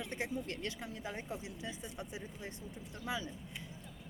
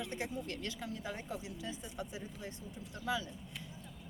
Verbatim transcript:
Tak jak mówię, mieszkam niedaleko, więc częste spacery tutaj są czymś normalnym.